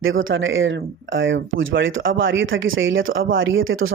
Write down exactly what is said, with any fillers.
देखो थाने पूजवाड़ी तो अब आ रही है था कि सही है तो अब आ रही है थे तो